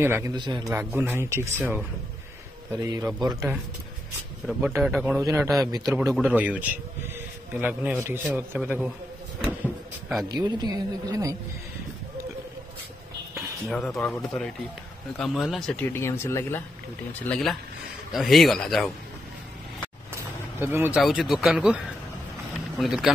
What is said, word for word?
किंतु से लागू ना ठीक से ये रबरटा रबरटा एटा कौन होना एटा भीतर पटे गोटे रही लगुनि ठीक से तब लगे किसी ना जहाँ तला गोटे थर ये कम है से एमसील लगे एमसील लगे हो गला जा तब मुझे दुकान को दुकान